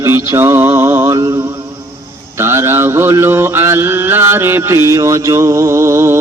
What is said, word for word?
বিচল, তারা হলো আল্লাহর প্রিয়জন।